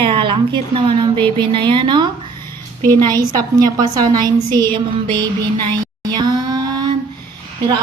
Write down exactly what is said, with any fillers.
Kaya lang cute naman ang baby na yan, no? Pinai-stop niya pa sa nine C M ang baby na yan. Pero